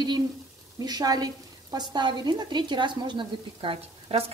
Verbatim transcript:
перемешали, поставили. И на третий раз можно выпекать.